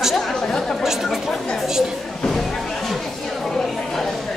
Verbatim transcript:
Что? Что?